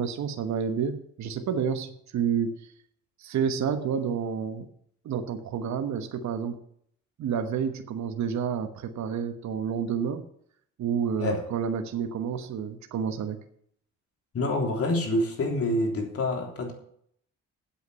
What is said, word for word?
Ça m'a aidé. Je sais pas d'ailleurs si tu fais ça, toi, dans, dans ton programme. Est-ce que, par exemple, la veille, tu commences déjà à préparer ton lendemain ou euh, quand la matinée commence, euh, tu commences avec? Non, en vrai, je le fais, mais de pas, pas